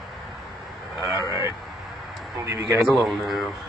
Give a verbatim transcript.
Alright. I'll leave you guys alone now.